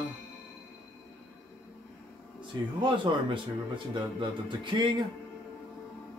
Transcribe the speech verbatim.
see, who else are we missing? We're missing the, the, the, the king.